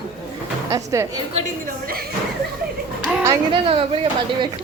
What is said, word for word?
ಅಷ್ಟೇ. ಹಂಗಿದ್ರೆ ನಾವು ಒಬ್ಬರಿಗೆ ಬಡಿಬೇಕು.